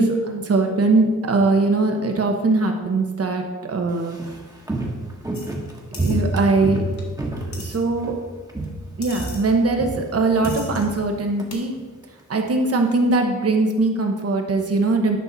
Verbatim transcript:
certain, uh, you know, it often happens that uh, you- I so yeah, when there is a lot of uncertainty, I think something that brings me comfort is, you know, rem-